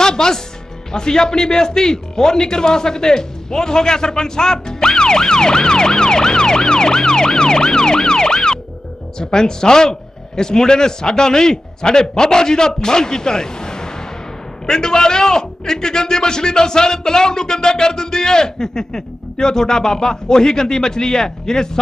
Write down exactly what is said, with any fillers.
ਤਾਂ ਬਸ ਅਸੀਂ ਆਪਣੀ ਬੇਇੱਜ਼ਤੀ ਹੋਰ ਨਹੀਂ ਕਰਵਾ ਸਕਦੇ। ਬਹੁਤ ਹੋ ਗਿਆ ਸਰਪੰਚ ਸਾਹਿਬ। ਸਰਪੰਚ ਸਾਹਿਬ, ਇਸ ਮੁੰਡੇ ਨੇ ਸਾਡਾ ਨਹੀਂ ਸਾਡੇ ਬਾਬਾ ਜੀ ਦਾ ਅਪਮਾਨ ਕੀਤਾ ਹੈ। ਪਿੰਡ ਵਾਲਿਓ, ਇੱਕ ਗੰਦੀ ਮਛਲੀ ਦਾ ਸਾਰੇ ਤਲਾਬ ਨੂੰ ਗੰਦਾ ਕਰ ਦਿੰਦੀ ਹੈ। ਤੇ ਉਹ ਤੁਹਾਡਾ ਬਾਬਾ ਉਹੀ ਗੰਦੀ ਮਛਲੀ ਹੈ ਜਿਹਨੇ